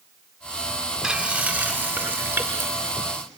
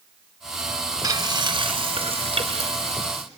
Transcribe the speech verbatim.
(no speech)